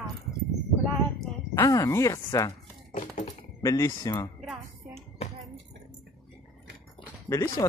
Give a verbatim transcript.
Con la R. Ah, Mirza. Bellissimo. Grazie. Bellissimo.